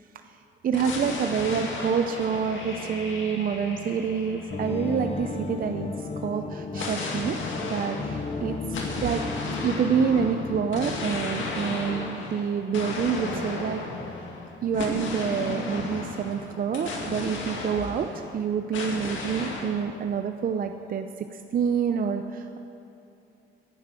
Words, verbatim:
It has like a very like culture, history, modern cities. I really like this city that it's called Shaki. That it's like you could be in any floor and, and the building would say that you are in the maybe seventh floor, but if you go out, you will be maybe in another floor like the sixteen or